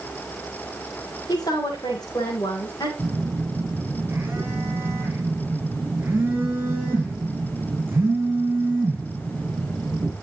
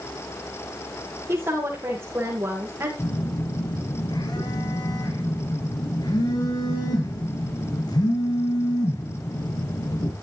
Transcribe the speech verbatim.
He saw what Fred's plan was and